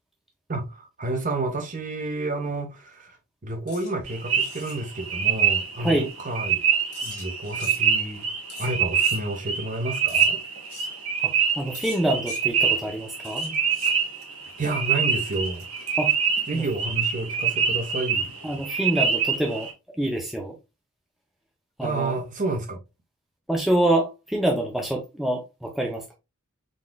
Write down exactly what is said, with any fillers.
あ、林さん、私、あの、旅行今計画してるんですけれども、あの、どっはい。か旅行先あればおすすめ教えてもらえますか？あ、あの、フィンランドって行ったことありますか？いや、ないんですよ。あ、ぜひおね、話を聞かせください。あの、フィンランドとてもいいですよ。あの、ああ、そうなんですか。場所は、フィンランドの場所はわかりますか？